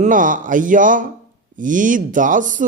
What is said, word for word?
అన్నా అయ్యా ఈ దాసు